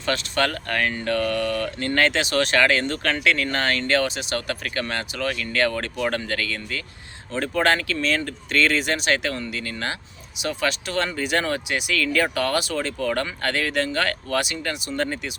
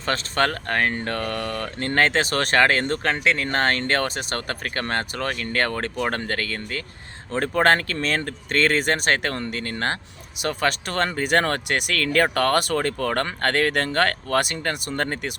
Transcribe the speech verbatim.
First of all and నిన్న అయితే so షాడ్, ఎందుకంటే నిన్న ఇండియా వర్సెస్ సౌత్ ఆఫ్రికా మ్యాచ్లో ఇండియా ఓడిపోవడం జరిగింది. ఓడిపోవడానికి మెయిన్ త్రీ రీజన్స్ అయితే ఉంది నిన్న. సో ఫస్ట్ వన్ రీజన్ వచ్చేసి ఇండియా టాస్ ఓడిపోవడం, అదేవిధంగా వాషింగ్టన్ సుందర్ని తీసుకు